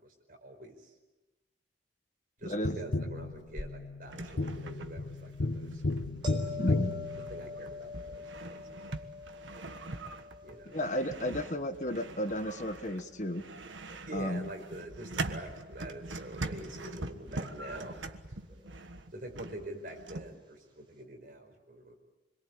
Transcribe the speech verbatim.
was always just because I when I was a kid, like that was like the most, like the thing I cared about. You know? Yeah, I, I definitely went through a, a dinosaur phase too. Yeah, um, like the just the fact that is so amazing back now. I think what they did back then versus what they can do now is really,